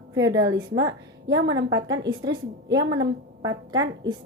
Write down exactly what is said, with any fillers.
feodalisme yang menempatkan istri yang menempatkan istri